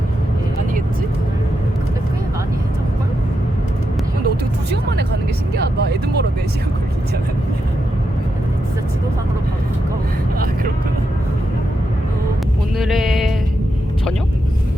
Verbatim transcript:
네. 아니겠지? 근데 꽤 많이 해졌걸? 근데 어떻게 두 시간 만에 가는 게 신기하다. 에든버러 네 시간 걸리지 않았냐? 진짜 지도상으로 바로 가까워. 아 그렇구나. 어. 오늘의 저녁?